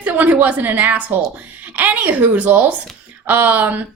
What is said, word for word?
the one who wasn't an asshole. Any hoozles, um,